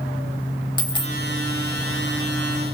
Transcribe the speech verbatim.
(no speech)